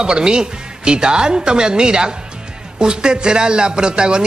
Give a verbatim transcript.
por mí y tanto me admira, usted será la protagonista.